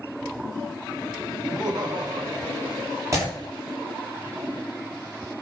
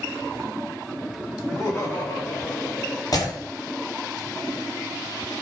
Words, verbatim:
(no speech)